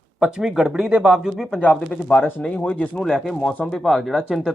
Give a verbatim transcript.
ਪੱਛਮੀ ਗੜਬੜੀ ਦੇ ਬਾਵਜੂਦ ਵੀ ਪੰਜਾਬ ਦੇ ਵਿੱਚ ਬਾਰਿਸ਼ ਨਹੀਂ ਹੋਈ, ਜਿਸ ਨੂੰ ਲੈ ਕੇ ਮੌਸਮ ਵਿਭਾਗ ਜਿਹੜਾ ਚਿੰਤਿਤ